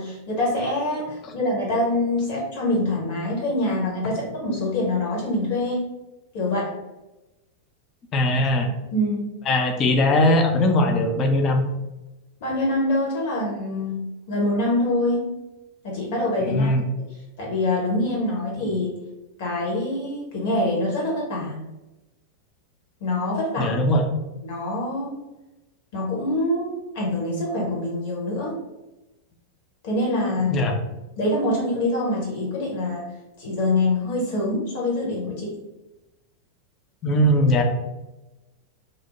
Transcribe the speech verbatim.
người ta sẽ như là người ta sẽ cho mình thoải mái thuê nhà và người ta sẽ mất một số tiền nào đó cho mình thuê, kiểu vậy. À, Ừm. mà chị đã ở nước ngoài được bao nhiêu năm? Bao nhiêu năm đâu, chắc là gần một năm thôi là chị bắt đầu về Việt Nam Ừm, rồi. Tại vì à, đúng như em nói thì cái cái nghề đấy nó rất là vất vả, nó vất vả, dạ đúng rồi. nó nó cũng ảnh hưởng đến sức khỏe của mình nhiều nữa. Thế nên là Dạ. đấy là một trong những lý do mà chị quyết định là chị rời ngành hơi sớm so với dự định của chị. Ừm, dạ.